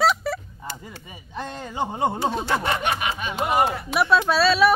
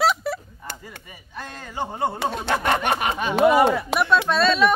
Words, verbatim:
Así le tengo. ¡Eh, el ojo, el ojo, el ojo! El ojo. No parpadee el ojo.